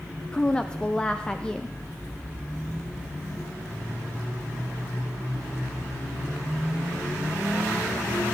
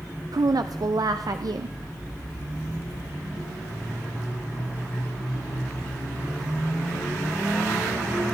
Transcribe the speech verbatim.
Grown-ups will laugh at you.